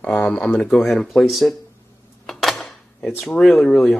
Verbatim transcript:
Um, I'm going to go ahead and place it. It's really, really